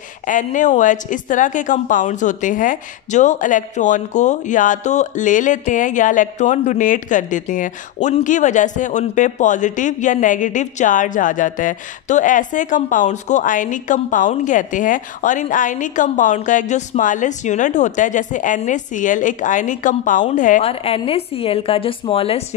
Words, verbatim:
N A O H इस तरह के कंपाउंड्स होते हैं जो इलेक्ट्रॉन को या तो ले लेते हैं या इलेक्ट्रॉन डोनेट कर देते हैं, उनकी वजह से उन पे पॉजिटिव या नेगेटिव चार्ज आ जाता है। तो ऐसे कंपाउंड्स को आयनिक कंपाउंड कहते हैं। और इन आयनिक कंपाउंड का एक जो स्मॉलेस्ट यूनिट होता है, जैसे एन ए सी एल एक आयनिक कंपाउंड है और एन ए सी एल का जो स्मॉलेस्ट